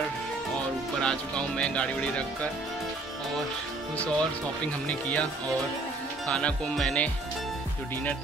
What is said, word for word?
और ऊपर आ चुका हूँ मैं गाड़ी वाड़ी रख कर, और कुछ और शॉपिंग हमने किया और खाना को मैंने जो डिनर